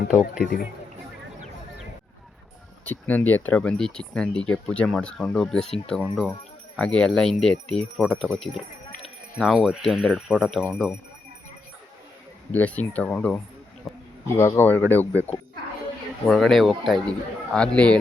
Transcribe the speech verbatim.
ಅಂತ ಹೋಗ್ತಿದ್ದೀವಿ. ಚಿಕ್ಕನಂದಿ ಹತ್ರ ಬಂದು ಚಿಕ್ಕನಂದಿಗೆ ಪೂಜೆ ಮಾಡಿಸ್ಕೊಂಡು ಬ್ಲೆಸ್ಸಿಂಗ್ ತೊಗೊಂಡು ಹಾಗೆ ಎಲ್ಲ ಹಿಂದೆ ಎತ್ತಿ ಫೋಟೋ ತೊಗೋತಿದ್ರು. ನಾವು ಹತ್ತಿ ಒಂದೆರಡು ಫೋಟೋ ತೊಗೊಂಡು ಬ್ಲೆಸ್ಸಿಂಗ್ ತೊಗೊಂಡು ಇವಾಗ ಒಳಗಡೆ ಹೋಗಬೇಕು. ಒಳಗಡೆ ಹೋಗ್ತಾ ಇದ್ದೀವಿ. ಆಗಲೇ